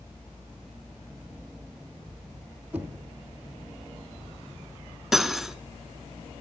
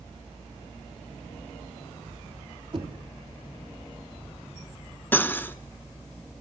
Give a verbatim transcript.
(no speech)